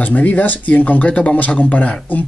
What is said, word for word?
las medidas y en concreto vamos a comparar un